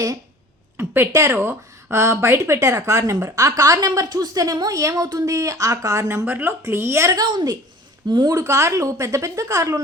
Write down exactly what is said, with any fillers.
పెట్టారో బయట పెట్టారు ఆ కార్ నెంబర్. ఆ కార్ నెంబర్ చూస్తేనేమో ఏమవుతుంది, ఆ కార్ నెంబర్లో క్లియర్గా ఉంది మూడు కార్లు, పెద్ద పెద్ద కార్లు